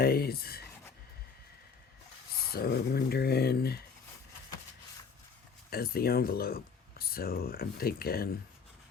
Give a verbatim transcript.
guys. So I'm wondering, as the envelope, so I'm thinking